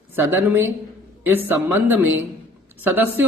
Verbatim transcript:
सदन में इस संबंध में सदस्यों